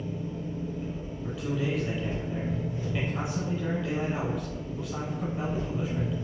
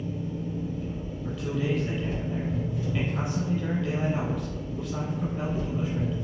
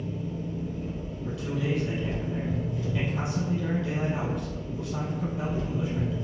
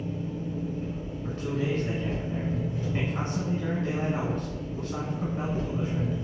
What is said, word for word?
For two days they came in there, and constantly during daylight hours, Usama compelled acknowledgement